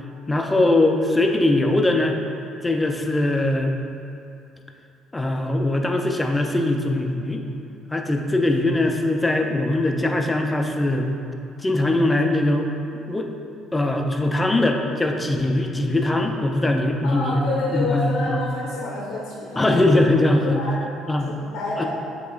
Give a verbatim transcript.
然后水里游的呢，这个是啊、呃，我当时想的是一种鱼，而且这个鱼呢是在我们的家乡，它是经常用来那个煨呃煮汤的，叫鲫鱼鲫鱼汤，我不知道你你啊，对对对，我觉你得我很喜欢喝鲫鱼啊，汤，你也很喜欢喝我觉得还挺啊啊。带